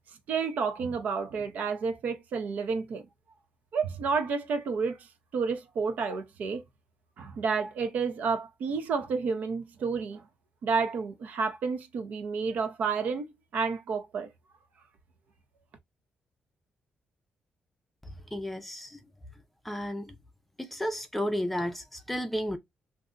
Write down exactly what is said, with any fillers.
still talking about it as if it's a living thing. It's not just a tourist tourist sport, I would say, that it is a piece of the human story that happens to be made of iron and copper. Yes, and it's a story that's still being